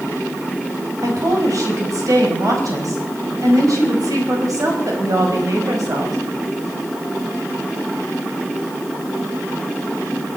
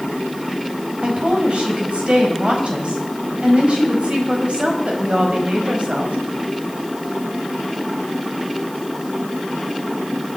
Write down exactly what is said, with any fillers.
I told her she could stay and watch us, and then she would see for herself that we all behaved ourselves.